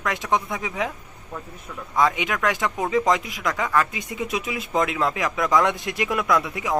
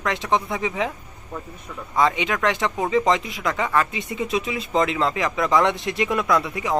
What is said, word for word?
প্রাইসটা কত থাকবে ভাইয়া? পঁয়ত্রিশশো টাকা। আর এটার প্রাইসটা পড়বে পঁয়ত্রিশশো টাকা। আটত্রিশ থেকে চৌচল্লিশ বডির মাপে আপনারা বাংলাদেশের যে কোনো প্রান্ত থেকে